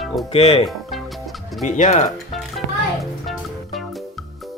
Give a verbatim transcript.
Ok. Vị nhá.